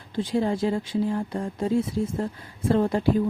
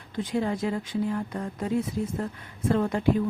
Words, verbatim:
तुझे राज्यरक्षणे आता तरी श्री सर्वथा ठेवून